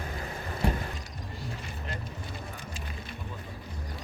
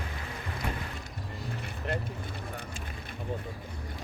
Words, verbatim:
Третій.